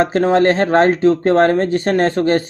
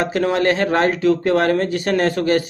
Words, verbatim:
बात करने वाले हैं रॉयल ट्यूब के बारे में, जिसे नेसोगैस्ट्रिक